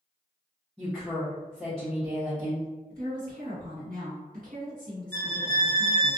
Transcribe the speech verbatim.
You cur, said Jimmy Day Lincoln, but there was care upon it now, a care that seemed to speak of every country.